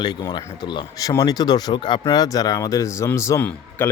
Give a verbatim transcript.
আসসালামু আলাইকুম ওয়া রাহমাতুল্লাহ। সম্মানিত দর্শক, আপনারা যারা আমাদের জমজম